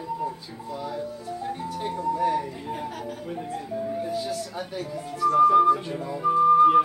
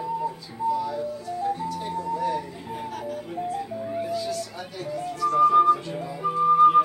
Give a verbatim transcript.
one point two five. It's a pretty take away. It's just, I think it's not original.